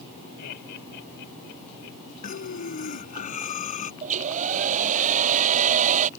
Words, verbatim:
(no speech)